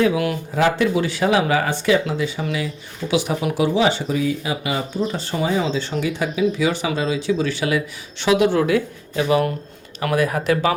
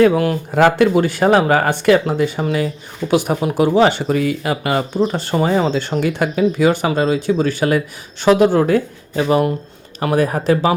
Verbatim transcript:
এবং রাতের বরিশাল আমরা আজকে আপনাদের সামনে উপস্থাপন করব। আশা করি আপনারা পুরোটা সময় আমাদের সঙ্গেই থাকবেন। ভিউয়ার্স, আমরা রয়েছি বরিশালের সদর রোডে এবং আমাদের হাতের বাম